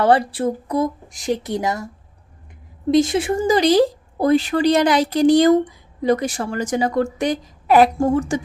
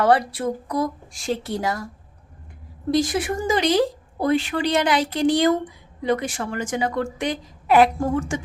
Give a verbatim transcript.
পাওয়ার যোগ্য সে কিনা। বিশ্বসুন্দরী ঐশ্বরিয়া রায়কে নিয়েও লোকে সমালোচনা করতে এক মুহূর্ত